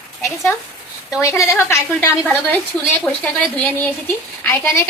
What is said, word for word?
দেখেছো? তো এখানে দেখো কাশফুলটা আমি ভালো করে ছুলে পরিষ্কার করে ধুয়ে নিয়ে এসেছি। আর এখানে